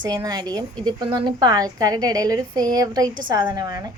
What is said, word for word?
ചെയ്യുന്ന കാര്യം ഇതിപ്പോൾ എന്ന് പറഞ്ഞാൽ ഇപ്പോൾ ആൾക്കാരുടെ ഇടയിൽ ഒരു ഫേവറേറ്റ് സാധനമാണ്.